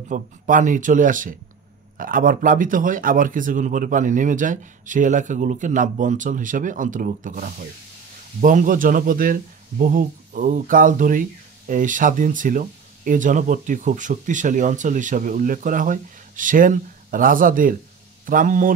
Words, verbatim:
পানি চলে আসে, আবার প্লাবিত হয়, আবার কিছুক্ষণ পরে পানি নেমে যায়, সেই এলাকাগুলোকে নাব্য অঞ্চল হিসাবে অন্তর্ভুক্ত করা হয়। বঙ্গ জনপদের বহু কাল ধরেই এই স্বাধীন ছিল। এই জনপদটি খুব শক্তিশালী অঞ্চল হিসাবে উল্লেখ করা হয়। সেন রাজাদের ত্রাম্য